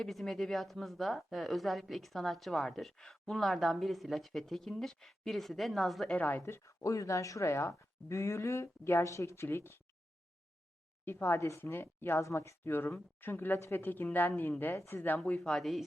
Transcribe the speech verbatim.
Bizim edebiyatımızda e, özellikle iki sanatçı vardır. Bunlardan birisi Latife Tekin'dir, birisi de Nazlı Eray'dır. O yüzden şuraya büyülü gerçekçilik ifadesini yazmak istiyorum. Çünkü Latife Tekin dendiğinde sizden bu ifadeyi